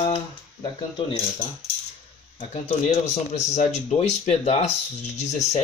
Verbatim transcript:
da cantoneira, tá? A cantoneira você vai precisar de dois pedaços de dezessete